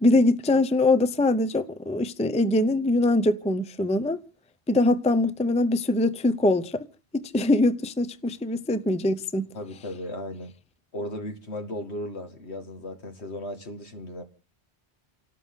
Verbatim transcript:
Bir de gideceksin şimdi orada sadece o işte Ege'nin Yunanca konuşulanı. Bir de hatta muhtemelen bir sürü de Türk olacak. Hiç yurt dışına çıkmış gibi hissetmeyeceksin. Tabii tabii aynen. Orada büyük ihtimal doldururlar. Yazın zaten sezonu açıldı şimdiden.